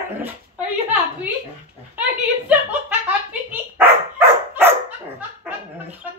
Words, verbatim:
Are you happy? Are you so happy?